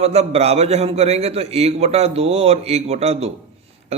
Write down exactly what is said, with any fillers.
मतलब बराबर जब हम करेंगे तो एक बटा दो और एक बटा दो,